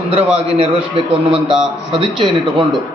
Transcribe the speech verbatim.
ಸುಂದರವಾಗಿ ನೆರವೇರಿಸಬೇಕು ಅನ್ನುವಂಥ ಸದಿಚ್ಛೆಯನ್ನು ಇಟ್ಟುಕೊಂಡು